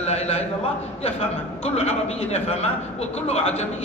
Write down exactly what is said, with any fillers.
لا إله إلا الله يفهمها، كل عربي يفهمها وكل أعجمي